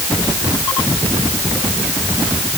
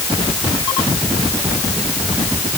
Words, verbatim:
(no speech)